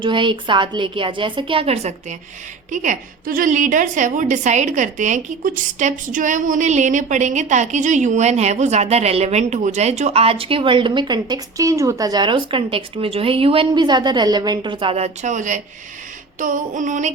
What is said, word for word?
जो है एक साथ लेके आ जाए, ऐसा क्या कर सकते हैं, ठीक है। तो जो लीडर्स है वो डिसाइड करते हैं कि कुछ स्टेप्स जो है वो उन्हें लेने पड़ेंगे ताकि जो यूएन है वो ज़्यादा रेलेवेंट हो जाए। जो आज के वर्ल्ड में कंटेक्स्ट चेंज होता जा रहा है उस कंटेक्स्ट में जो है यूएन भी ज़्यादा रेलेवेंट और ज़्यादा अच्छा हो जाए। तो उन्होंने